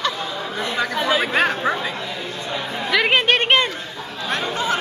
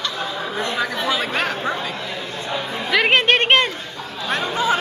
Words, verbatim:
Back and forth like that. Perfect. Do it again, do it again. I don't know how to